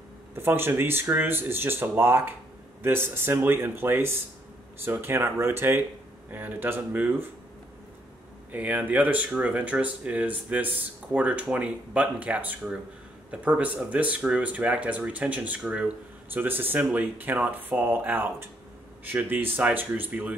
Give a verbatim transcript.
The function of these screws is just to lock this assembly in place so it cannot rotate and it doesn't move. And the other screw of interest is this quarter twenty button cap screw. The purpose of this screw is to act as a retention screw so this assembly cannot fall out should these side screws be loose.